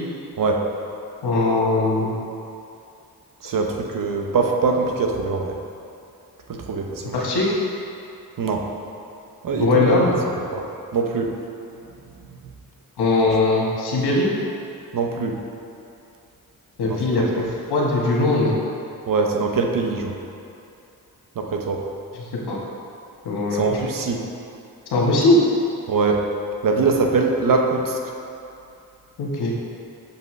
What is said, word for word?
Ouais. En... C'est un truc euh, pas, pas compliqué à trouver en vrai. Tu peux le trouver facilement. Archie? Non. Ouais, il est Ouais, là. Non plus. En Sibérie? Non plus. La ville la plus froide du monde? Ouais, c'est dans quel pays il joue? D'après toi? Je sais pas. Comment C'est en Russie. C'est en Russie? Ouais. La ville elle s'appelle Iakoutsk. Ok.